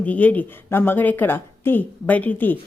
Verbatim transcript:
ఇది ఏడి నా మగడెక్కడా? తీ బయటికి తీ